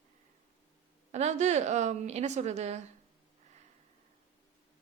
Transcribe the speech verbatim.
அதாவது என்ன சொல்கிறது,